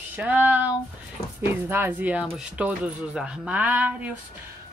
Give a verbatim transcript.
chão, esvaziamos todos os armários,